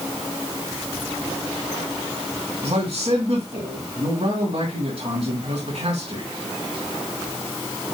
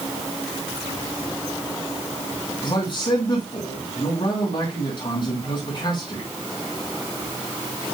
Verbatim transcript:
As I've said before, you're rather lacking at times in perspicacity.